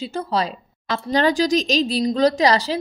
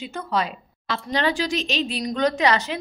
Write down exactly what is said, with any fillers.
অনুষ্ঠিত হয়। আপনারা যদি এই দিনগুলোতে আসেন